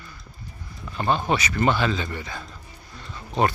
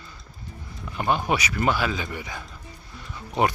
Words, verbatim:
Ama hoş bir mahalle böyle.